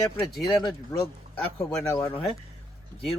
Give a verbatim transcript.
આપણે જીરાનો જ બ્લોગ આખો બનાવવાનો હે. જીરું